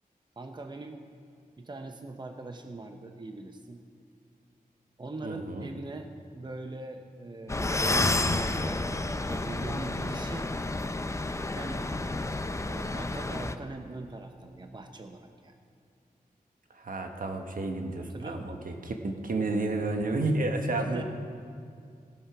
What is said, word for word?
Kanka benim bir tane sınıf arkadaşım vardı, iyi bilirsin. Hı Onların hı. evine böyle e, yan kişi hem arka taraftan hem ön taraftan ya bahçe olarak yani. Ha tamam şeye gidiyorsun Hatırlıyor tamam musun? okey. Kim, kim dediğini önce bir şey yapma.